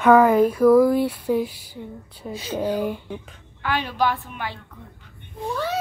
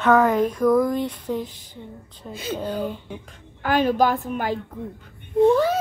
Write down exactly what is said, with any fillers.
Hi, who are we fishing today? I'm the boss of my group. What?